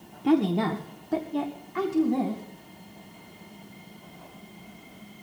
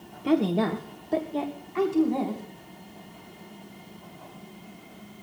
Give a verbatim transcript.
Barely enough, but yet I do live.